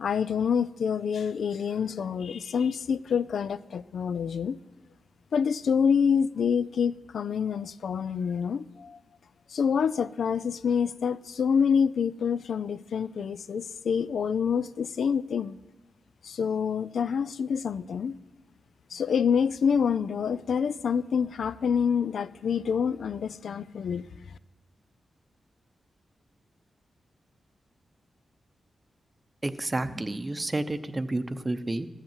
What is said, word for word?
I don't know if they are real aliens or some secret kind of technology, but the stories they keep coming and spawning, you know. So, what surprises me is that so many people from different places say almost the same thing. So, there has to be something. So, it makes me wonder if there is something happening that we don't understand fully. Exactly, you said it in a beautiful way.